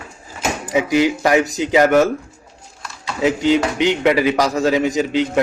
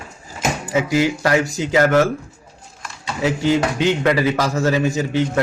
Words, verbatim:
একটি type C কেবল, একটি big battery পাঁচ হাজার এমএএইচ এর বিগ